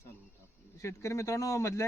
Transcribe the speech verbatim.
चालू होतं आपलं. शेतकरी मित्रांनो, मधल्या